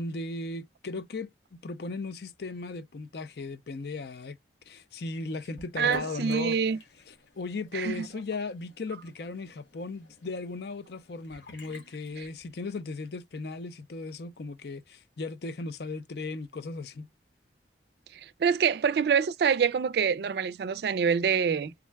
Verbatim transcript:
donde creo que proponen un sistema de puntaje, depende a si la gente te Ah, agrada o no. sí. Oye, pero eso ya vi que lo aplicaron en Japón de alguna otra forma, como de que si tienes antecedentes penales y todo eso, como que ya no te dejan usar el tren y cosas así. Pero es que, por ejemplo, eso está ya como que normalizándose a nivel de